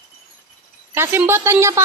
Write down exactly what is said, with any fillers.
Kasih mboten Pak.